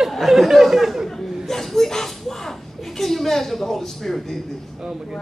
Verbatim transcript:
Yes, we ask why. Can you imagine if the Holy Spirit did this? Oh my God.